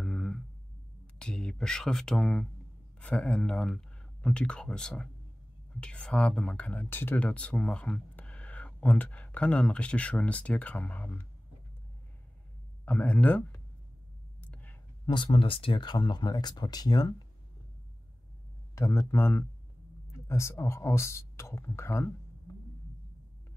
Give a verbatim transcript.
die Beschriftung verändern und die Größe und die Farbe. Man kann einen Titel dazu machen und kann dann ein richtig schönes Diagramm haben. Am Ende muss man das Diagramm nochmal exportieren, damit man es auch ausdrucken kann.